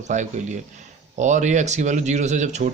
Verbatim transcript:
Five के लिए। और ये एक्स की वैल्यू जीरो से जब छोटी